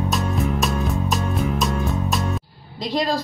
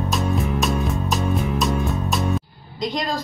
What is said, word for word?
देखिए दोस्तों